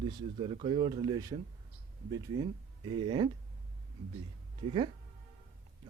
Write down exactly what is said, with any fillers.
This is the required relation between A and B. ठीक है,